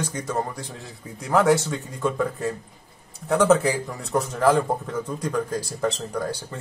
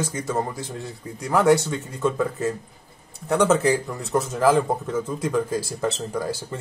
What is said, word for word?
iscritto, ma moltissimi iscritti, ma adesso vi dico il perché. Intanto perché per un discorso generale un po' capito a tutti perché si è perso l'interesse, quindi